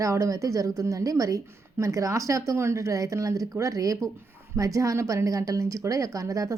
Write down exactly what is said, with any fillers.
రావడం అయితే జరుగుతుందండి. మరి మనకి రాష్ట్ర వ్యాప్తంగా ఉన్న రైతులందరికీ కూడా రేపు మధ్యాహ్నం పన్నెండు గంటల నుంచి కూడా ఈ యొక్క అన్నదాత